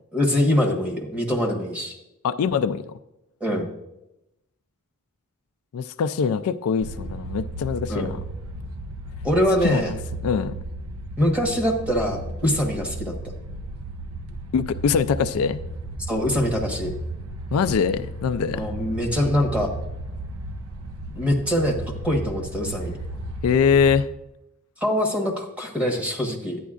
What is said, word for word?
別に今でもいいよ。三笘でもいいし。あ、今でもいいの？うん。難しいな。結構いい質問だな。めっちゃ難しいな。うん、俺はね、うん。昔だったら宇佐美が好きだった。うく、宇佐美貴？そう、宇佐美貴。マジなんで？もうめちゃなんか、めっちゃね、かっこいいと思ってた、宇佐美。へえ。顔はそんなかっこよくないし、正直。